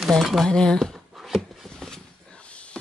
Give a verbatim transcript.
đây các bạn nha.